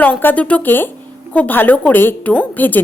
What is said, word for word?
লঙ্কা দুটোকে খুব ভালো করে একটু ভেজে